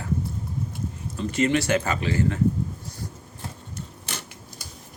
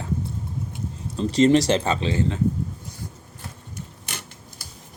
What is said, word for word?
ขนมจีนไม่ใส่ผักเลยเห็นไหม